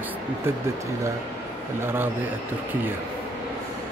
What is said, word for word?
امتدت إلى الأراضي التركية.